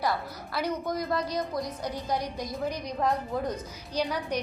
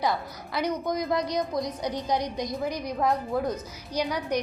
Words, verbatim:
आणि उपविभागीय पोलीस अधिकारी दहिवडी विभाग वडूज यांना